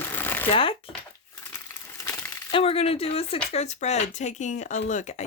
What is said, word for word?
Jack. And we're going to do a six card spread, taking a look at